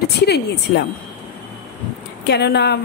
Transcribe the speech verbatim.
ছিঁড়ে নিয়েছিলাম, কেননা